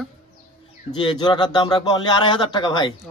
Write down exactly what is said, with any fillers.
জি জোড়াটার দাম রাখবো অনলি আড়াই হাজার টাকা ভাই।